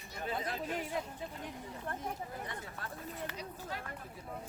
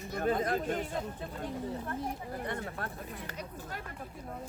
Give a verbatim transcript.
Gracias.